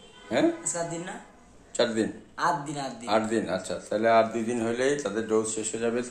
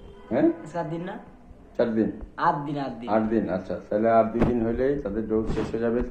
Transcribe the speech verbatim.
হ্যাঁ সাত দিন না চার দিন আট দিন আট দিন আট দিন আচ্ছা তাহলে আর দুই দিন হলেই তাদের ডোজ শেষ হয়ে যাবে।